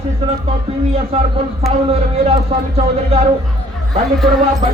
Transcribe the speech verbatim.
PVSR foul Veeraswamy Chowdary గారు బండి కురువ